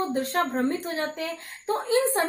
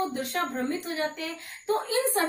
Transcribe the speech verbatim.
दृश्य भ्रमित हो जाते हैं। तो इन सभी